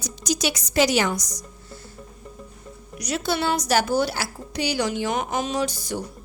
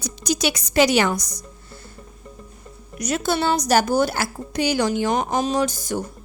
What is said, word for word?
Petite expérience. Je commence d'abord à couper l'oignon en morceaux.